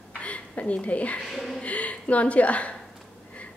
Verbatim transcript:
Bạn nhìn thấy ngon chưa?